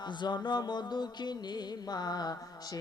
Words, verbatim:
জনম দুঃখিনী মা